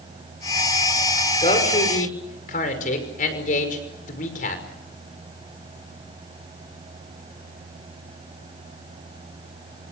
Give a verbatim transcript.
Go to the Carnatic and engage the recap.